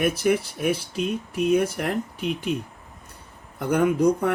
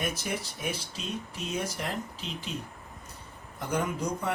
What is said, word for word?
H H, H T, T H and T T. अगर हम दो